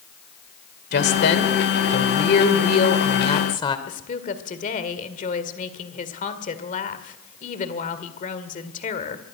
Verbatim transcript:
Just then, the rear wheel on that side. The spook of today enjoys making his haunted laugh, even while he groans in terror.